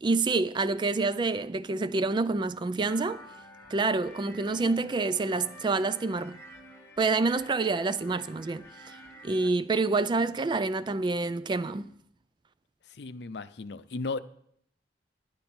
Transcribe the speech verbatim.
Y sí, a lo que decías de, de que se tira uno con más confianza, claro, como que uno siente que se, las, se va a lastimar, pues hay menos probabilidad de lastimarse más bien. Y, pero igual sabes que la arena también quema. Sí, me imagino. Y no,